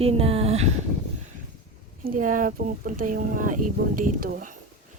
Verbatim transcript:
hindi na hindi na pumupunta yung mga ibon dito